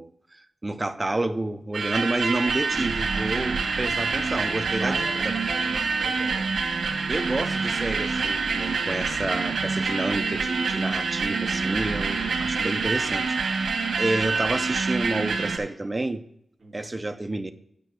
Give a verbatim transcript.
no catálogo, olhando, mas não me detive. Vou prestar atenção, gostei da dica. Eu gosto de série assim, com essa, com essa dinâmica de, de narrativa, assim, eu acho bem interessante. É, eu estava assistindo uma outra série também, essa eu já terminei.